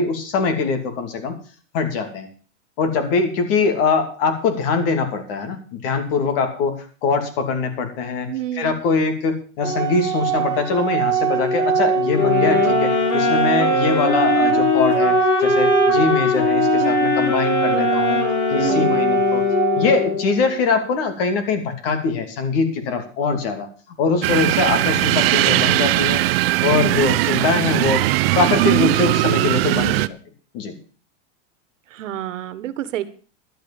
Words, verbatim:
उस समय के लिए तो कम से कम हट जाते हैं। और जब भी क्योंकि अ, आपको ध्यान देना पड़ता है ना, ध्यानपूर्वक आपको कॉर्ड्स पकड़ने पड़ते हैं, फिर हुँ। आपको एक अ, संगीत सोचना पड़ता है, चलो मैं यहाँ से बजा के अच्छा ये बन गया है, ठीक है, इसमें मैं ये वाला अ, जो कॉर्ड है, जैसे जी मेजर है, इसके साथ मैं कंबाइन कर लेता हूँ कि सी माइनर को। ये चीज़ें फिर आपको ना कहीं न कहीं भटकाती है संगीत की तरफ और ज़्यादा और उस वजह से आकस्मिकता फिर से बन जाती है और जो चिंताएँ हैं वो प्राकृतिक रूप से उस समय के लिए तो बंद हो जाती है। जी। हाँ, बिल्कुल सही